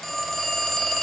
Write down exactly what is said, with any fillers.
(no speech)